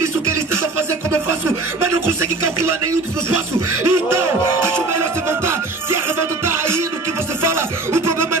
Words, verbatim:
isso que eles tentam fazer como eu faço, mas não conseguem calcular nenhum dos meus passos. Então, acho melhor você voltar, se a revolta tá aí no que você fala. O problema é